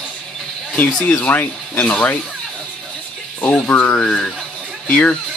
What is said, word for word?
Can you see his rank in the right? Over here.